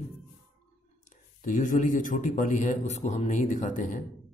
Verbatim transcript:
तो यूजुअली जो छोटी पाली है उसको हम नहीं दिखाते हैं।